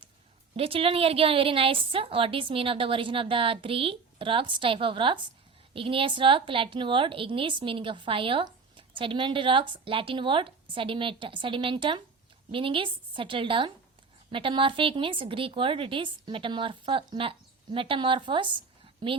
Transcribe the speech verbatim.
Dear children, here given very nice what is mean of the origin of the three rocks, type of rocks. Igneous rock, Latin word ignis, meaning of fire. Sedimentary rocks, Latin word sediment, sedimentum, meaning is settle down. Metamorphic means Greek word, it is metamorpho, me, metamorphos, meaning